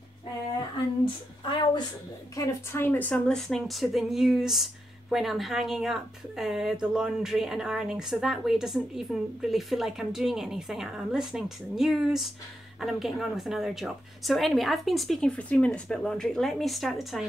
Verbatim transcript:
Uh, and I always kind of time it so I'm listening to the news when I'm hanging up uh, the laundry and ironing, so that way it doesn't even really feel like I'm doing anything. I'm listening to the news and I'm getting on with another job. So anyway, I've been speaking for three minutes about laundry. Let me start the timer.